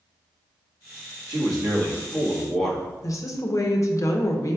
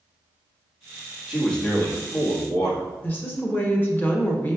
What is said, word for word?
She was nearly full of water. Is this the way it's done where we